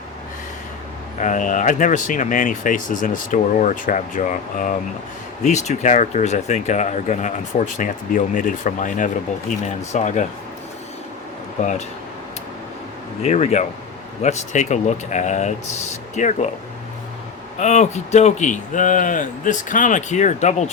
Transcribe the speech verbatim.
Uh, I've never seen a Manny Faces in a store or a Trapjaw. Um, these two characters, I think, uh, are going to unfortunately have to be omitted from my inevitable He-Man saga. But there we go. Let's take a look at Scareglow. Okie dokie. The, this comic here, Double